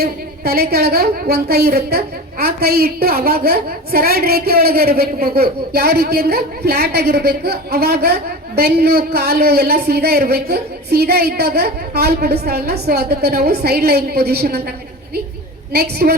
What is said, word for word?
ತಲೆ ಕೆಳಗ ಒಂದ್ ಕೈ ಇರುತ್ತ, ಆ ಕೈ ಇಟ್ಟು ಅವಾಗ ಸರಳ ರೇಖೆ ಒಳಗೆ ಇರ್ಬೇಕು ಮಗು. ಯಾವ ರೀತಿ ಅಂದ್ರ ಫ್ಲಾಟ್ ಆಗಿರ್ಬೇಕು. ಅವಾಗ ಬೆನ್ನು ಕಾಲು ಎಲ್ಲಾ ಸೀದಾ ಇರ್ಬೇಕು. ಸೀದಾ ಇದ್ದಾಗ ಹಾಲು ಕುಡಿಸ್ತಾಳಲ್ಲ, ಸೊ ಅದಕ್ಕೆ ನಾವು ಸೈಡ್ ಲೈನ್ ಪೊಸಿಷನ್ ಅಂತ ಕರಿತೀವಿ. ನೆಕ್ಸ್ಟ್